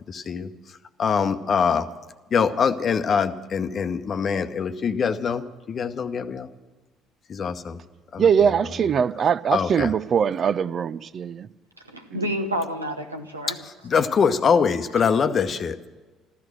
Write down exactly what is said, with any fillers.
Good to see you. Um, uh, yo, uh, and uh, and and my man, Ellis, you guys know? You guys know Gabrielle? She's awesome. I Yeah, love yeah, I've Gabrielle. seen her. I've, I've Oh, seen her okay. before in other rooms. Yeah, yeah. Being problematic, I'm sure. Of course, always. But I love that shit.